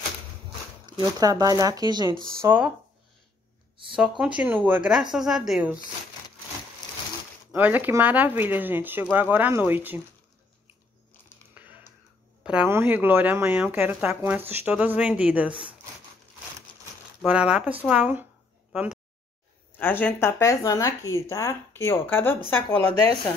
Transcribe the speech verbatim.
E o trabalho aqui, gente, só, só continua, graças a Deus. Olha que maravilha, gente. Chegou agora à noite. Pra honra e glória, amanhã eu quero estar com essas todas vendidas. Bora lá, pessoal. Vamos. A gente tá pesando aqui, tá? Aqui, ó, cada sacola dessa